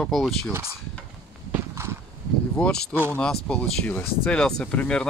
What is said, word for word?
Получилось. И вот что у нас получилось. Целился примерно